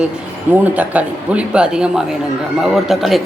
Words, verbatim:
மூணு தக்காளி, புளிப்பு அதிகமாக வேணுங்கிற மாதிரி ஒரு தக்காளி